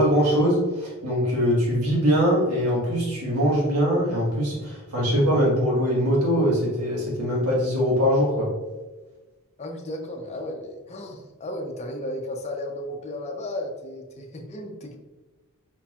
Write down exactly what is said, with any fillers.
pas grand-chose, donc heu, tu vis bien et en plus tu manges bien et en plus enfin je sais pas, même pour louer une moto, heu, c'était c'était même pas dix euros par jour, quoi. Ah oui, d'accord, mais ah ouais, mais ah ouais, mais t'arrives avec un salaire d'Européen là-bas, t'es, t'es, t'es